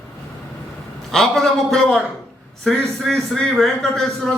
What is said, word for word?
ఆపద ముక్కులవాడు శ్రీ శ్రీ శ్రీ వెంకటేశ్వర